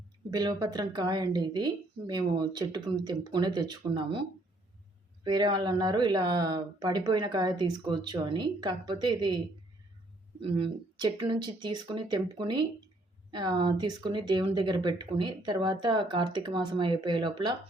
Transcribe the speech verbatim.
బిల్వపత్రం కాయ అండి ఇది. మేము చెట్టుకుని తెంపుకునే తెచ్చుకున్నాము. వేరే వాళ్ళు అన్నారు ఇలా పడిపోయిన కాయ తీసుకోవచ్చు అని. కాకపోతే ఇది చెట్టు నుంచి తీసుకుని తెంపుకుని తీసుకుని దేవుని దగ్గర పెట్టుకుని తర్వాత కార్తీక మాసం అయిపోయే లోపల